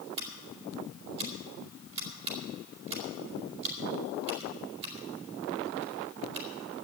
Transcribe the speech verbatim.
(no speech)